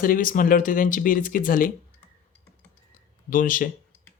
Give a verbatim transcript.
सरासरी वीस म्हणल्यावरती त्यांची बेरीज किती झाली दोनशे.